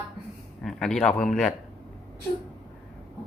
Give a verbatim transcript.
อันนี้เราเพิ่มเลือด